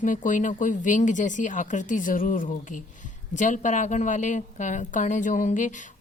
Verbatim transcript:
में कोई ना कोई विंग जैसी आकृति जरूर होगी। जल परागण वाले कण जो होंगे